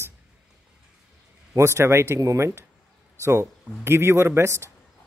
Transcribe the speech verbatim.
most awaiting moment. So give your best,